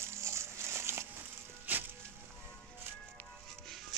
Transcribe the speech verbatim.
(no speech)